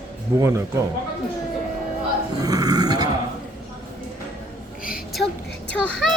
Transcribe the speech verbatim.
뭐가 날까? 저, 저 하얀